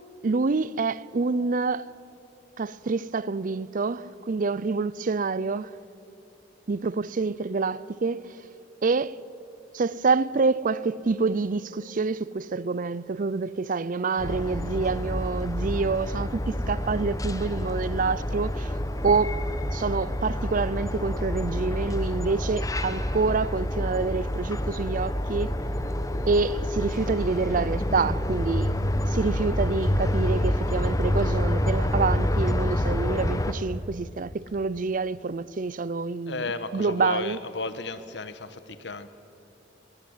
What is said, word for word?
Lui è un castrista convinto, quindi è un rivoluzionario di proporzioni intergalattiche e c'è sempre qualche tipo di discussione su questo argomento, proprio perché, sai, mia madre, mia zia, mio zio sono tutti scappati da Cuba in un modo o nell'altro o sono particolarmente contro il regime, lui invece ancora continua ad avere il prosciutto sugli occhi e si rifiuta di vedere la realtà, quindi si rifiuta di capire che effettivamente le cose sono andate avanti, il mondo sta nel duemilaventicinque, esiste la tecnologia, le informazioni sono in- Eh, ma cosa vuoi? globali. A volte gli anziani fanno fatica